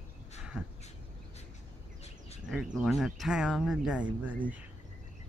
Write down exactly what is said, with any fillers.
They're going to town today, buddy.